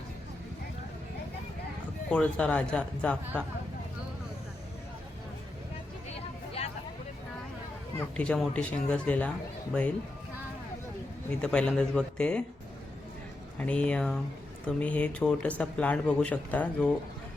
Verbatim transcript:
अक्कोळचा राजा Jofra मोठीच्या मोठी शिंग असलेला बैल मी तर पहिल्यांदाच बघते. आणि तुम्ही हे छोटंसं प्लांट बघू शकता जो